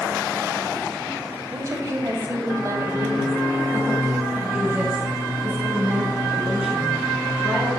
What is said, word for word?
Which of you has seen the blood of Jesus? Jesus is in that relation. Why